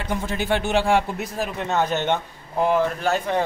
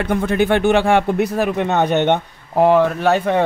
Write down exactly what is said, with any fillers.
Comfort thirty five to रखा है, आपको बीस हज़ार रुपये में आ जाएगा। और लाइफ